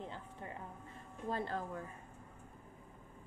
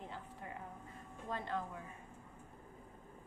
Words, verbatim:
after uh, one hour.